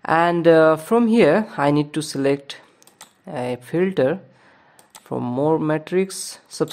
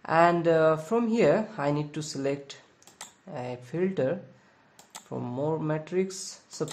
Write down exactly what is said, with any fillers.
And uh, from here I need to select a filter from more matrix,